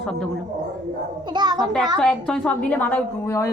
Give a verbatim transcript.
শব্দগুলো সবটা একশো একসঙ্গে সব দিলে মাথায়